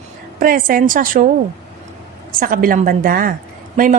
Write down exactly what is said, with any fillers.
present sa show. Sa kabilang banda, may mga